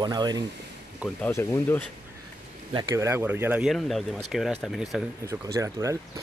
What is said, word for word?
Van a ver en contados segundos la quebrada de Guarujá, ya la vieron, las demás quebradas también están en su cauce natural.